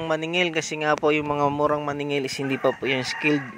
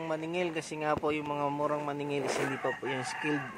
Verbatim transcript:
maningil kasi nga po yung mga murang maningil is hindi pa po yung skilled